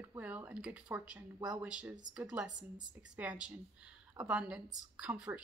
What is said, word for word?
goodwill and good fortune, well wishes, good lessons, expansion, abundance, comfort,